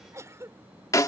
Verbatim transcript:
(no speech)